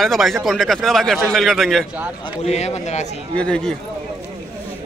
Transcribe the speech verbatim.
तो भाई से कॉन्टेक्ट कर सकते हैं, भाई घर से सेल कर देंगे। ये देखिए